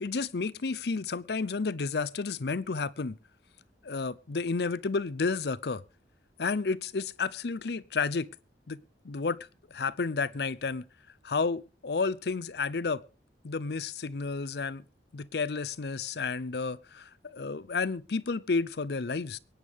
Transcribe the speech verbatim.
It just makes me feel sometimes when the disaster is meant to happen, uh, the inevitable does occur, and it's it's absolutely tragic. The, the what happened that night and how all things added up, the missed signals and the carelessness and uh, uh, and people paid for their lives.